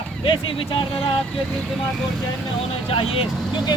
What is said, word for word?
ऐसी विचारधारा आपके दिल दिमाग और जहन में होना चाहिए, क्योंकि